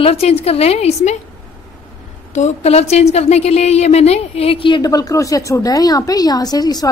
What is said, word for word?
Colour change कर रहे हैं इसमें। तो कलर चेंज करने के लिए ये मैंने एक ये डबल क्रोशिया छोड़ा है यहाँ पे, यहाँ से इस